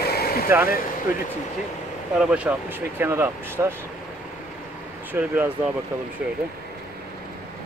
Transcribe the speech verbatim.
Bir tane ölü tilki araba çarpmış ve kenara atmışlar. Şöyle biraz daha bakalım şöyle.